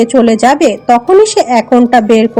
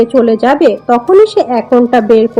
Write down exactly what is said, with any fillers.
চলে যাবে তখনই সে অ্যাকাউন্টটা বের